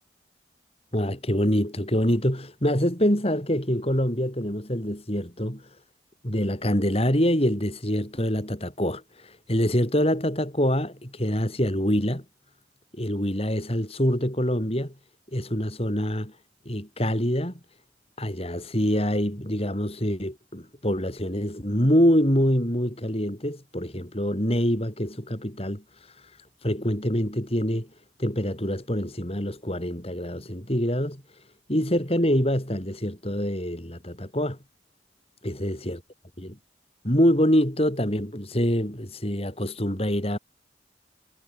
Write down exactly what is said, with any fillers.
Ah, qué bonito, qué bonito. Me haces pensar que aquí en Colombia tenemos el desierto de la Candelaria y el desierto de la Tatacoa. El desierto de la Tatacoa queda hacia el Huila. El Huila es al sur de Colombia, es una zona eh, cálida. Allá sí hay, digamos, eh, poblaciones muy, muy, muy calientes. Por ejemplo, Neiva, que es su capital, frecuentemente tiene temperaturas por encima de los cuarenta grados centígrados. Y cerca a Neiva está el desierto de la Tatacoa. Ese desierto también muy bonito, también se, se acostumbra a ir a